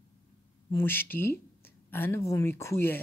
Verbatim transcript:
مشتی, an womikuye.